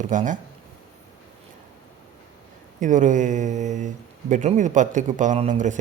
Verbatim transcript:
இருக்காங்க. இது ஒரு பெட்ரூம். இது பத்துக்கு பதினொன்றுங்கிற